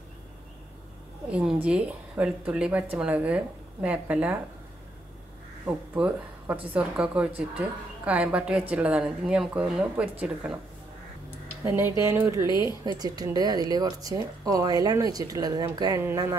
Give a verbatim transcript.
ഇഞ്ചി, വെളുത്തുള്ളി, പച്ചമുളക്, വേപ്പില, ഉപ്പ്, കുറച്ച് സ്വർക്കൊക്കെ ഒഴിച്ചിട്ട് കായം പറ്റി വെച്ചിട്ടുള്ളതാണ്. ഇനി നമുക്കൊന്ന് പൊരിച്ചെടുക്കണം. അതിനായിട്ട് ഞാൻ ഉരുളി വെച്ചിട്ടുണ്ട്. അതിൽ കുറച്ച് ഓയിലാണ് ഒഴിച്ചിട്ടുള്ളത്. നമുക്ക് എണ്ണ